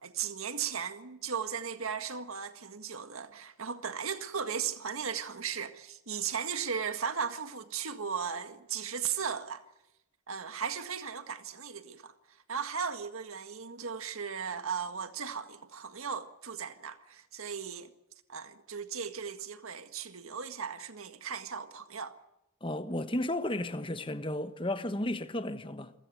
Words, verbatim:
呃几年前就在那边儿生活了挺久的，然后本来就特别喜欢那个城市，以前就是反反复复去过几十次了吧。呃，还是非常有感情的一个地方。然后还有一个原因就是，呃，我最好的一个朋友住在那儿，所以，呃，就是借这个机会去旅游一下，顺便也看一下我朋友。哦，我听说过这个城市泉州，主要是从历史课本上吧。